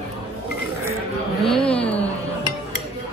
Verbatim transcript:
Mmm.